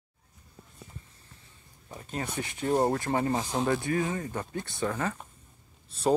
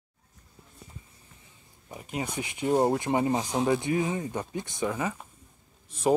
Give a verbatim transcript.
Para quem assistiu a última animação da Disney, da Pixar, né? Soul